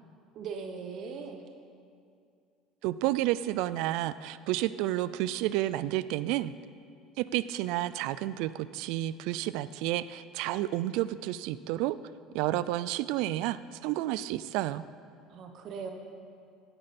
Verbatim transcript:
네. 돋보기를 쓰거나 부싯돌로 불씨를 만들 때는 햇빛이나 작은 불꽃이 불씨바지에 잘 옮겨 붙을 수 있도록 여러 번 시도해야 성공할 수 있어요. 아, 그래요.